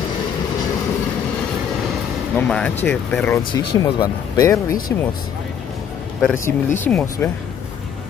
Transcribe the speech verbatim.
No manches, perroncísimos, banda. Perrísimos. Perrísimilísimos, vea.